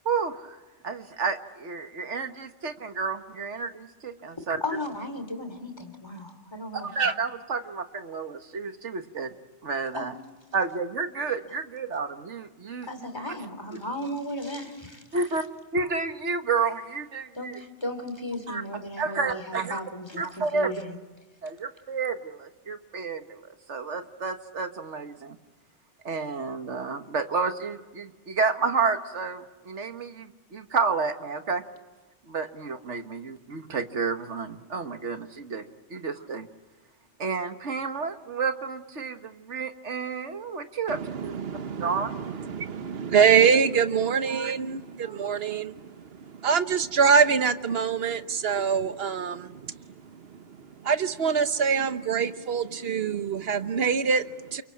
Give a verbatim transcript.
Whew. I just, I, your your energy's ticking, girl. Your energy's ticking. So Oh just, no, I ain't doing anything tomorrow. I don't oh know. no, I was talking to my friend Lois. She was, she was good, but uh, Oh, oh yeah, you're good. You're good, Autumn. You, you, I was like, I am. I'm on my way to bed. you do you, girl. You do you. Don't don't confuse me more than I Okay, already have problems you're with fabulous. confusion. Yeah, you're fabulous. You're fabulous. So that's that's that's amazing. And uh, but Lois, you, you you got my heart. So you need me, you you call at me, okay? But you don't need me. You you take care of everything. Oh my goodness, you do. You just do. And Pamela, welcome to the room. What you up to, darling? Hey, good morning. Good morning. I'm just driving at the moment, so um, I just want to say I'm grateful to have made it to